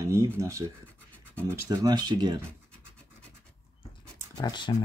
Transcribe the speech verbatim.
W naszych mamy czternaście gier. Patrzymy.